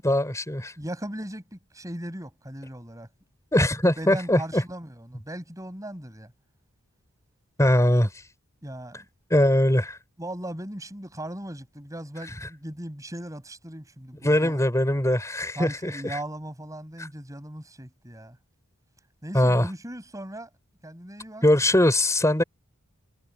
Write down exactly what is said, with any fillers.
Daha şey. Yakabilecek bir şeyleri yok kalori olarak. Beden karşılamıyor onu. Belki de ondandır ya. Ha. Ya. Ya öyle. Vallahi benim şimdi karnım acıktı. Biraz ben gideyim bir şeyler atıştırayım şimdi. Benim de benim de. Kayseri yağlama falan deyince canımız çekti ya. Neyse ha. Görüşürüz sonra. Kendine iyi bak. Görüşürüz. Sen de